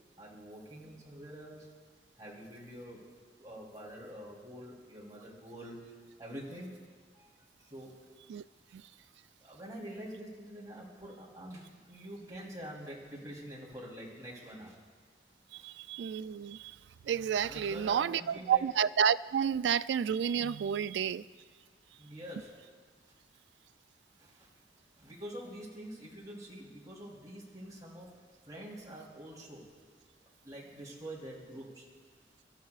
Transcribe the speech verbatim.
are you working in somewhere else? Have you built your uh, father uh, goal, your mother goal, everything? So uh, when I realize these things, then I'm for I'm you can say I'm like depression in for like next one hour. Mm, exactly. Because I Not don't feel even like that. That can that can ruin your whole day. yes, because of these things, if you can see, because of these things, some of friends are also like destroy their groups.